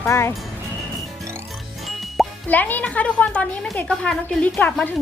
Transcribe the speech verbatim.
ไปและนี่นะคะทุกคนตอนนี้แม่เกดก็พาน้องเกลลี่กลับมาถึง